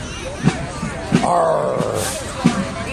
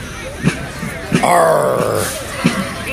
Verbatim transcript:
Arr.